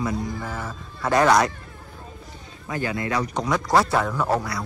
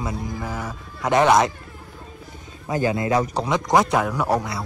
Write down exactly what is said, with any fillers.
mình uh, hãy để lại. Bây giờ này đâu con nít quá trời nó ồn ào.